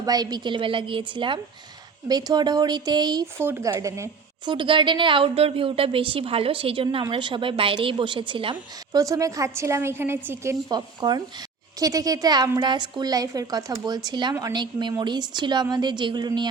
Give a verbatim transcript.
সবাই বিকেলবেলা গিয়েছিলাম বেথুয়াডহরিতেই ফুড গার্ডেনে। ফুড গার্ডেনের আউটডোর ভিউটা বেশি ভালো, সেই জন্য আমরা সবাই বাইরেই বসেছিলাম। প্রথমে খাচ্ছিলাম এখানে চিকেন পপকর্ন। খেতে খেতে আমরা স্কুল লাইফের কথা বলছিলাম, অনেক মেমোরিজ ছিল আমাদের যেগুলো নিয়ে